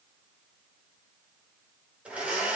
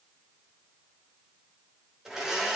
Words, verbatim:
(no speech)